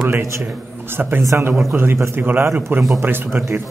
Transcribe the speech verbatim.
Lecce sta pensando a qualcosa di particolare oppure è un po' presto per dirlo?